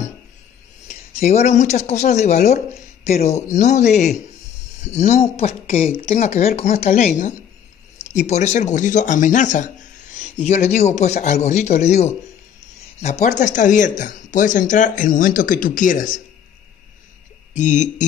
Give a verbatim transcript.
Se llevaron muchas cosas de valor, pero no de, no pues que tenga que ver con esta ley, ¿no? Y por eso el gordito amenaza. Y yo le digo pues al gordito, le digo, la puerta está abierta, puedes entrar el momento que tú quieras. Y, y